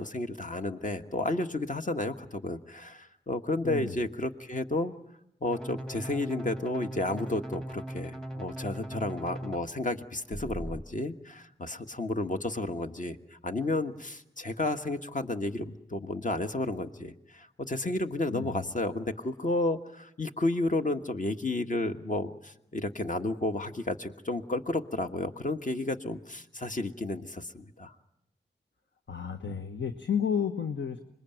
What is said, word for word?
생일을 다 아는데 또 알려주기도 하잖아요, 카톡은. 어 그런데 이제 음. 그렇게 해도 어 좀 제 생일인데도 이제 아무도 또 그렇게 어 저 저랑 막 뭐 생각이 비슷해서 그런 건지 어 선 선물을 못 줘서 그런 건지 아니면 제가 생일 축하한다는 얘기를 또 먼저 안 해서 그런 건지 어 제 생일은 그냥 음. 넘어갔어요. 근데 그거 이 그 이후로는 좀 얘기를 뭐 이렇게 나누고 뭐 하기가 좀 좀 껄끄럽더라고요. 그런 계기가 좀 사실 있기는 있었습니다. 아 네. 이게 친구분들